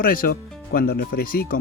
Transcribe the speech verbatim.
Por eso, cuando le ofrecí